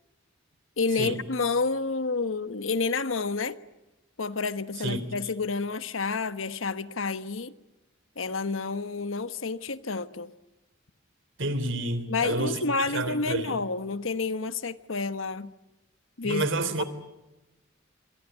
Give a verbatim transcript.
E nem na sim, mão, e nem na mão, né? Como, por exemplo, se ela estiver sim. segurando uma chave, a chave cair, ela não, não sente tanto. Entendi. Mas Ela não os segura a males é chave cair. melhor, não tem nenhuma sequela Mas ela se, visual. mo-